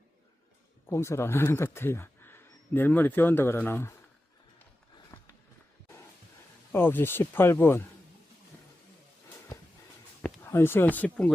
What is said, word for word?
공사를 안 하는 것 같아요. 내일 모레 비 온다 그러나. 아홉 시 십팔 분 한 시간 십 분